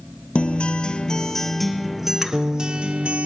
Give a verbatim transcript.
(no speech)